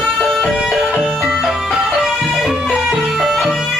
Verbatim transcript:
(no speech)